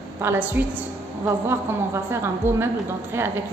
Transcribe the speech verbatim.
Par la suite, on va voir comment on va faire un beau meuble d'entrée avec